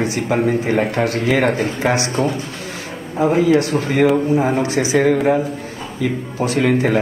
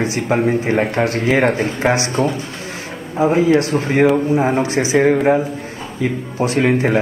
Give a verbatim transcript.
principalmente la carrillera del casco, habría sufrido una anoxia cerebral y posiblemente la